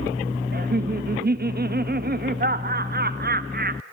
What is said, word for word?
(no speech)